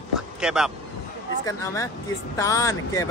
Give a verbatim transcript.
kebab. इसका नाम है किस्तान केबब।